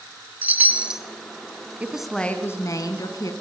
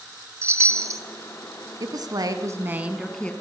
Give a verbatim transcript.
If a slave was maimed or killed